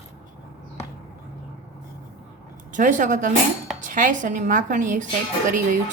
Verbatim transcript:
જોઈ શકો તમે છાશ અને માખણ એક સાઈડ કરી ગયું છે।